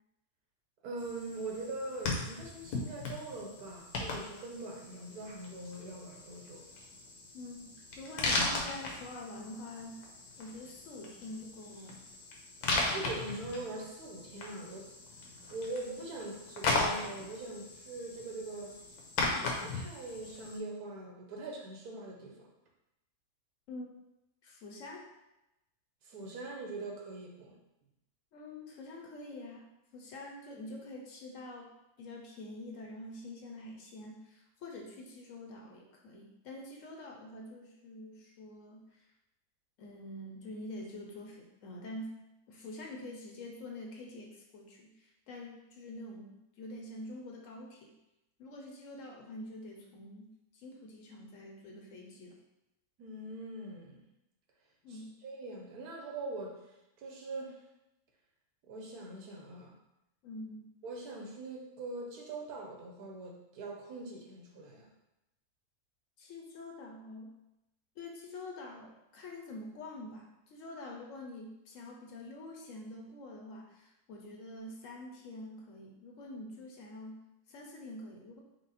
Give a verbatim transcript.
嗯，我觉得一个星期应该够了吧，或者是更短一点，不知道你们要玩多久。嗯，如果你现在十二玩的话，我觉得四五天就够了。四五天说玩四五天啊，我我我不想只玩，我想去这个这个不太商业化、不太城市化的地方。嗯，釜山。釜山你觉得可以不？嗯，釜山可以呀，釜山就你就可以吃到比较便宜的，然后新鲜的海鲜，或者去济州岛也可以。但是济州岛的话，就是说，嗯，就是你得就坐飞，呃，但是釜山你可以直接坐那个 K T X 过去，但就是那种有点像中国的高铁。如果是济州岛的话，你就得从金浦机场再坐一个飞机了。嗯，是嗯这样的。那如果我就是我想一想啊，嗯。我想去那个济州岛的话，我要空几天出来呀？济州岛，对，济州岛看你怎么逛吧。济州岛，如果你想要比较悠闲的过的话，我觉得三天可以。如果你就想要三四天可以，如果